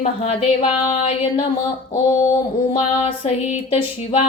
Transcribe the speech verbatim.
महादेवाय नमः. ओम उमा सहित शिवा